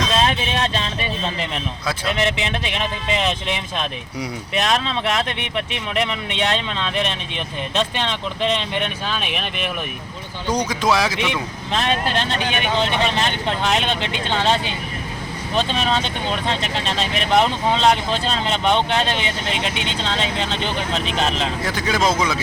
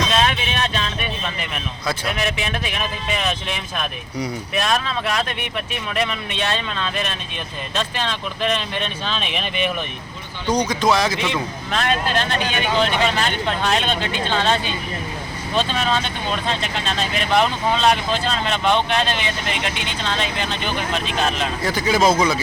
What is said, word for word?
ਮੰਗਾ ਵੀਰੇ ਆ ਜਾਣਦੇ ਸੀ ਬੰਦੇ ਮੈਨੂੰ ਤੇ ਮੇਰੇ ਪਿੰਡ ਦੇ ਨਾ ਤੁਸੀਂ ਸਲੇਮ ਸ਼ਾਹ ਦੇ ਪਿਆਰ ਨਾਲ ਮੰਗਾ ਤੇ ਵੀਹ ਪੱਚੀ ਮੁੰਡੇ ਮੈਨੂੰ ਨਜਾਇਜ਼ ਮਨਾਉਂਦੇ ਰਹਿੰਦੇ ਜੀ ਉੱਥੇ ਦਸਤਿਆਂ ਨਾਲ ਕੁੱਟਦੇ ਰਹੇ ਮੇਰੇ ਨਿਸ਼ਾਨ ਹੈਗੇ ਨੇ ਵੇਖ ਲਓ ਜੀ। ਤੂੰ ਕਿੱਥੋਂ ਆਇਆ ਕਿੱਥੋਂ ਤੂੰ? ਮੈਂ ਇੱਥੇ ਰਹਿਣਾ ਡੀਏਵੀ ਕਾਲਜ ਕੋਲ ਮੈਂ ਪੜਾਈ ਲਗਾ ਗੱਡੀ ਚਲਾਉਂਦਾ ਸੀ ਉੱਥੇ ਮੈਨੂੰ ਆਂਦੇ ਤੂੰ ਮੋਟਰਸਾਈਕਲ ਚੱਕਣ ਜਾਂਦਾ ਸੀ ਮੇਰੇ ਬਾਹੂ ਨੂੰ ਫੋਨ ਲਾ ਕੇ ਪੁੱਛ ਲੈਣ ਮੇਰਾ ਬਾਹੂ ਕਹਿ ਦੇਵੇ ਤੇ ਮੇਰੀ ਗੱਡੀ ਨਹੀਂ ਚਲਾਉਂਦਾ ਸੀ ਮੇਰੇ ਨਾਲ ਜੋ ਕੋਈ ਮਰਜ਼ੀ ਕਰ ਲੈਣ। ਇੱਥੇ ਕਿਹੜੇ ਬਾਹੂ ਕੋਲ ਲੱਗੇ?